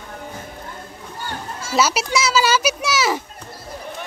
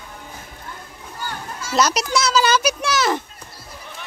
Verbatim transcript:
Lapit na, malapit na.